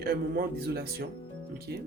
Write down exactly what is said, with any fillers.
un moment d'isolation, ok?